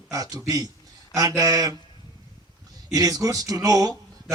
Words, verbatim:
uh, to be. And uh, it is good to know